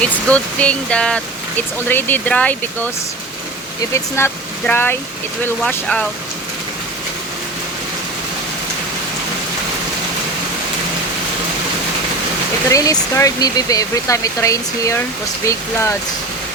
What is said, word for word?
It's good thing that it's already dry, because if it's not dry, it will wash out. It really scared me, baby, every time it rains here. It was big floods.